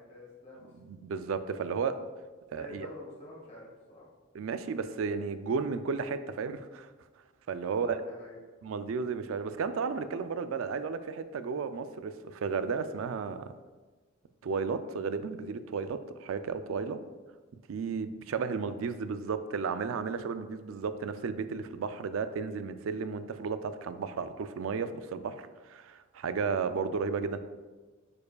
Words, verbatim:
بالظبط، فاللي هو آه، هي ي- الدولة المسلمة مش عارف الصراحة. ماشي، بس يعني جون من كل حته، فاهم؟ فاللي هو دي حقيقة. مالديوزي مش عارف، بس كان طبعا بنتكلم بره البلد. عايز اقول لك في حته جوه مصر اس- في غردقه اسمها تويلات، غالبا جزيره تويلات حاجه كده، او تويلا. دي شبه المالديفز بالظبط، اللي عاملها عاملها شبه المالديفز بالظبط، نفس البيت اللي في البحر ده، تنزل من سلم وانت في الاوضه بتاعتك على البحر على طول، في الميه في نص البحر. حاجه برضو رهيبه جدا.